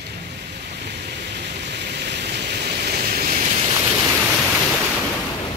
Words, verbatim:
(no speech)